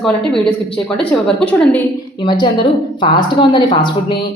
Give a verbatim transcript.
కావాలంటే video skip చేయకుండా చివరి వరకు చూడండి. ఈ మధ్య అందరూ ఫాస్ట్గా ఉందని ఫాస్ట్ ఫుడ్ని,